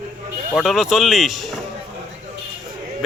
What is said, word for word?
পটলও চল্লিশ।